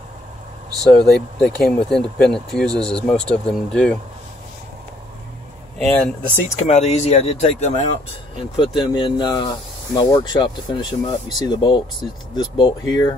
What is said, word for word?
So they, they came with independent fuses, as most of them do. And the seats come out easy. I did take them out and put them in uh, my workshop to finish them up. You see the bolts. It's this bolt here